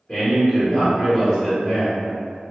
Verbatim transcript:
And you do not realize that then